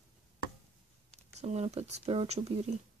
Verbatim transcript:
So I'm going to put Spiritual Beauty.